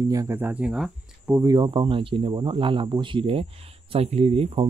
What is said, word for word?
ညံကစားခြင်းကပို့ပြီးတော့ပေါင်းနိုင်ခြင်းနဲ့ပေါ့နော်လာလာပို့ရှိတဲ့စိုက်ကလေးတွေဖော်